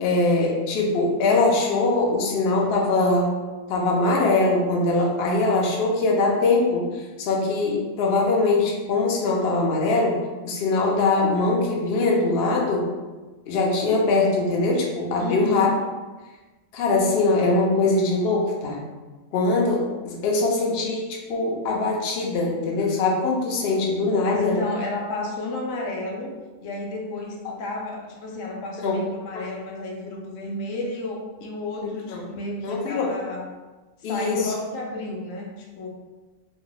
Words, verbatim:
É, tipo, ela achou, o sinal tava, tava amarelo quando ela, aí ela achou que ia dar tempo, só que provavelmente, como o sinal tava amarelo, o sinal da mão que vinha do lado já tinha aberto, entendeu? Tipo, abriu rápido. Uhum. Cara, assim, ó, é uma coisa de louco, tá? Quando eu só senti, tipo, a batida, entendeu? Sabe quando tu sente do nada? Então, ela passou no amarelo e aí depois tava, tipo assim, ela passou meio que no Não, amarelo, mas aí virou pro vermelho e o, e o outro, tipo, não, meio que não virou. tava, saiu logo Isso. que abriu, né? Tipo,